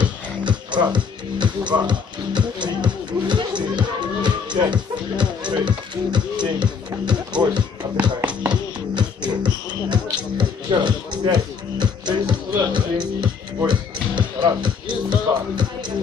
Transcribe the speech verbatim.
Five, five, six, ten, eight, voice, up the time. Seven, eight, six, voice, up, five.